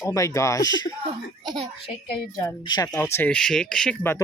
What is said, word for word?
Oh my gosh. Shake kayo dyan. Shout out sa'yo. Shake? Shake ba to?